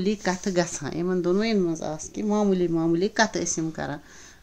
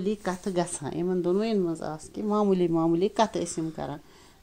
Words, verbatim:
कथ गसान यमन दोनों मज मामूली मामूली कथ यम करान।